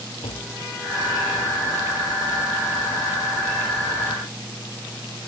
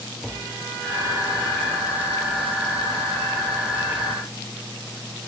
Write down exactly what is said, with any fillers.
(no speech)